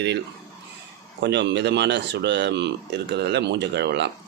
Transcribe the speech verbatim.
நீரில் கொஞ்சம் மிதமான சுட இருக்கிறதுல மூஞ்ச கழுவலாம்.